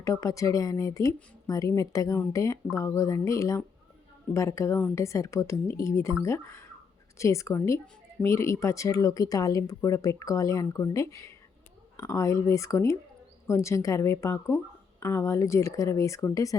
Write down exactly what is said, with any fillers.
Tomato పచ్చడి అనేది మరీ మెత్తగా ఉంటే బాగోదండి. ఇలా బరకగా ఉంటే సరిపోతుంది. ఈ విధంగా చేసుకోండి. మీరు ఈ పచ్చడిలోకి తాలింపు కూడా పెట్టుకోవాలి అనుకుంటే ఆయిల్ వేసుకొని కొంచెం కరివేపాకు, ఆవాలు, జీలకర్ర వేసుకుంటే